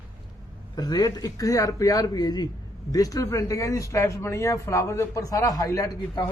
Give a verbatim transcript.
Rate एक हज़ार पचास रुपये जी। डिजिटल प्रिंटिंग है जी, स्ट्रैप्स बनी है, फ्लावर के उपर सारा हाईलाइट किया